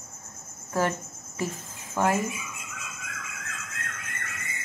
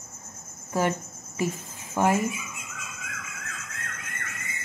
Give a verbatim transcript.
thirty-five,